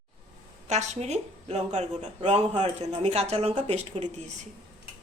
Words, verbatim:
কাশ্মীরি লঙ্কার গুঁড়ো রং হওয়ার জন্য আমি কাঁচা লঙ্কা পেস্ট করে দিয়েছি।